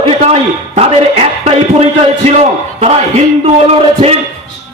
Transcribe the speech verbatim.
এটাই তাদের একটাই পরিচয় ছিল, তারা হিন্দু লড়েছে,